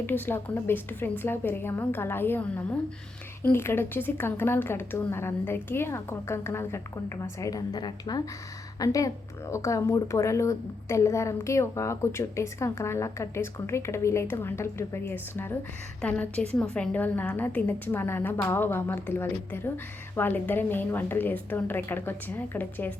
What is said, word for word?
Relatives లాకుండా best friends లాగా పెరిగాము, ఇంకా అలాగే ఉన్నాము. ఇంక ఇక్కడ వచ్చేసి కంకణాలు కడుతూ ఉన్నారు అందరికీ. కంకణాలు కట్టుకుంటారు మా సైడ్ అందరు అట్లా. అంటే ఒక మూడు పొరలు తెల్లదారంకి ఒక ఆకు చుట్టేసి కంకణాలాగా కట్టేసుకుంటారు. ఇక్కడ వీళ్ళైతే వంటలు ప్రిపేర్ చేస్తున్నారు. తను వచ్చేసి మా ఫ్రెండ్ వాళ్ళ నాన్న, తినొచ్చి మా నాన్న బావ బామర్తులు వాళ్ళిద్దరు వాళ్ళిద్దరే మెయిన్ వంటలు చేస్తూ ఉంటారు. ఎక్కడికి వచ్చినా ఇక్కడ చేస్తూ